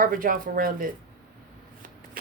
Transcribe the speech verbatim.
garbage off around it.